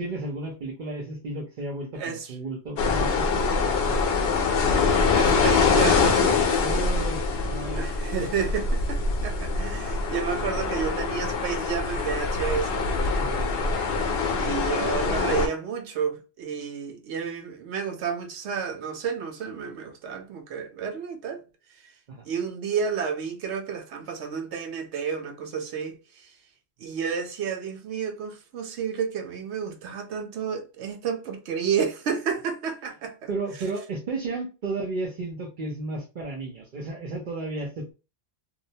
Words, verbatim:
¿Tienes alguna película de ese estilo que se haya vuelto como Es culto? Oh, nice. Yo me acuerdo que yo tenía Space Jam en V H S y yo la veía mucho y, y a mí me gustaba mucho esa, no sé, no sé, me, me gustaba como que verla y tal. Ajá. Y un día la vi, creo que la estaban pasando en T N T, una cosa así. Y yo decía, Dios mío, ¿cómo es posible que a mí me gustaba tanto esta porquería? Pero, pero Space Jam todavía siento que es más para niños. Esa, esa todavía se